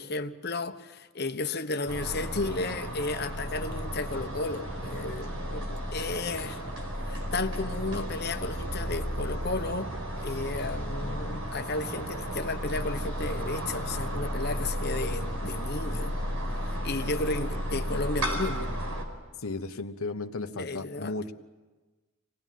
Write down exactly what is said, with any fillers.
ejemplo, eh, yo soy de la Universidad de Chile, eh, atacaron hinchas de Colo-Colo. Eh, eh, tal como uno pelea con los hinchas de Colo-Colo, eh, acá la gente de izquierda pelea con la gente de derecha, o sea, es una pelea que se queda de, de niño. Y yo creo que, que Colombia es lo mismo. Sí, definitivamente le falta eh, mucho.